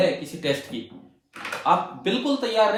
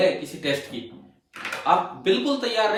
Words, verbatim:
किसी टेस्ट की, आप बिल्कुल तैयार